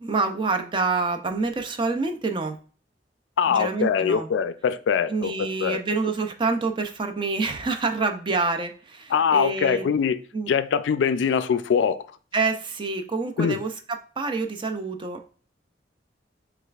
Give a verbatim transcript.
Ma guarda, a me personalmente no, Ah, sinceramente okay, no. okay, perfetto, Quindi è perfetto. venuto soltanto per farmi arrabbiare. Ah, okay, Ehm, quindi mh. getta più benzina sul fuoco. Eh sì, comunque devo scappare, io ti saluto.